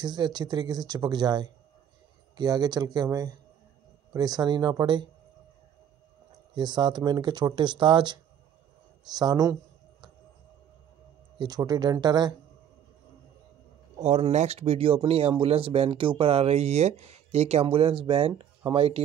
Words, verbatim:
अच्छे से अच्छी तरीके से चिपक जाए कि आगे चल के हमें परेशानी ना पड़े। ये साथ में इनके छोटे उस्ताज सानू, ये छोटे डेंटर है। और नेक्स्ट वीडियो अपनी एम्बुलेंस वैन के ऊपर आ रही है। एक एम्बुलेंस वैन हमारी टीम